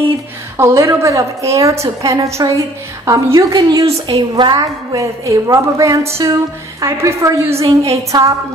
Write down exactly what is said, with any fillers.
need a little bit of air to penetrate. Um, you can use a rag with a rubber band too. I prefer using a top